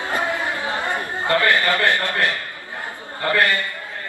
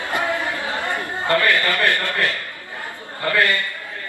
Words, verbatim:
Tabi, tabi, tabi. Tabi.